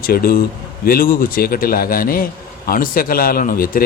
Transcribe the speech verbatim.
చెడు, వెలుగుకు చీకటి లాగానే అణుశకలాలను వ్యతిరేక